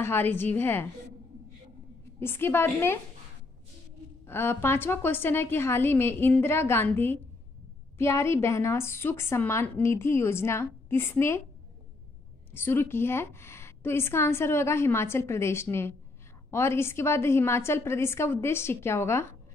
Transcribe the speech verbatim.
हारी जीव है। इसके बाद में पांचवा क्वेश्चन है कि हाल ही में इंदिरा गांधी प्यारी बहना सुख सम्मान निधि योजना किसने शुरू की है? तो इसका आंसर होगा हिमाचल प्रदेश ने। और इसके बाद हिमाचल प्रदेश का उद्देश्य क्या होगा?